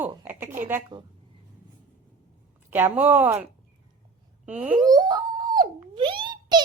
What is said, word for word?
একটা খেয়ে দেখো কেমন।